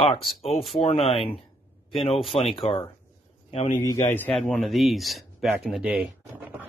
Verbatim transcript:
Box oh four nine Pinot Funny Car. How many of you guys had one of these back in the day?